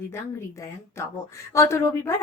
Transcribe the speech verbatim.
দিদাং হৃদয়াং তব। গত রবিবার